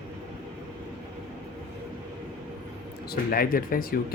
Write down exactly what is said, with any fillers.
So like that friends, you